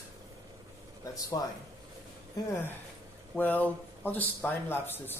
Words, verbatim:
That's fine. Yeah. Well, I'll just time lapse this.